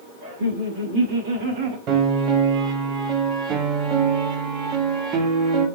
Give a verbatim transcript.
(no speech)